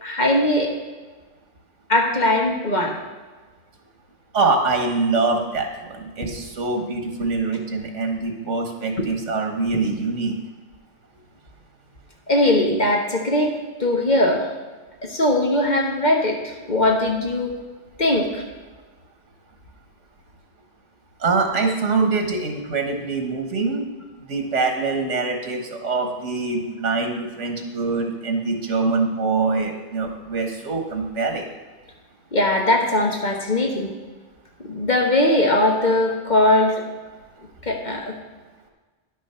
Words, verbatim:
highly acclaimed one. Ah, I love that one. It's so beautifully written and the perspectives are really unique. Really, that's great to hear. So, you have read it. What did you think? Uh, I found it incredibly moving. The parallel narratives of the blind French girl and the German boy, you know, were so compelling. Yeah, that sounds fascinating. The way author called ca- uh,